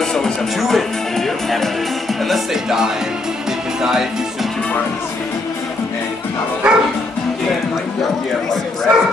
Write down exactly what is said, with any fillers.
So do it! Unless they die. They can die if you swim too far in the sea. And not only do you gain, like, you have, like, breath.